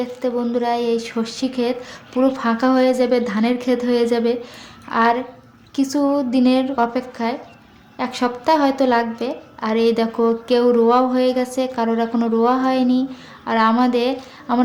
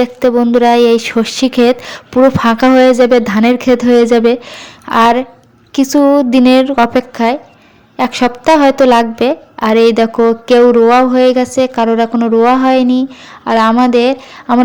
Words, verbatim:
দেখতে বন্ধুরা এই সর্ষে ক্ষেত পুরো ফাঁকা হয়ে যাবে, ধানের ক্ষেত হয়ে যাবে। আর কিছু দিনের অপেক্ষায় এক সপ্তাহ হয়তো লাগবে। আর এই দেখো কেউ রোয়া হয়ে গেছে, কারোর এখনো রোয়া হয়নি। আর আমাদের আমরা